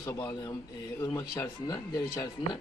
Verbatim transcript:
Sabahleyin e, ırmak içerisinden, dere içerisinden